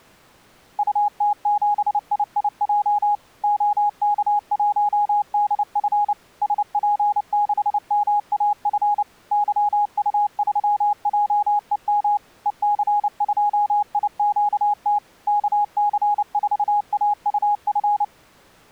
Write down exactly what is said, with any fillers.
(no speech)